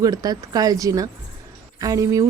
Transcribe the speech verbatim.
उघडतात काळजीनं आणि मी